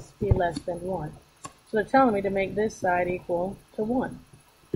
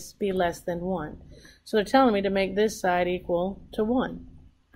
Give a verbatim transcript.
be less than one. So they're telling me to make this side equal to one.